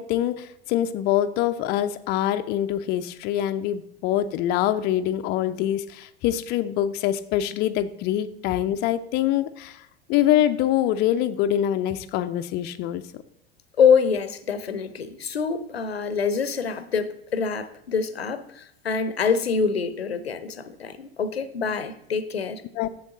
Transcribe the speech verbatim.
think since both of us are into history and we both love reading all these history books, especially the Greek times, I think we will do really good in our next conversation also. Oh yes, definitely. So uh, let's just wrap the wrap this up, and I'll see you later again sometime. Okay, bye. Take care.